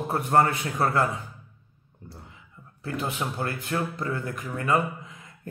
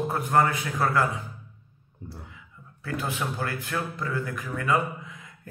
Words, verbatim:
kod zvaničnih organa. Da. Pitao sam policiju, privredni kriminal,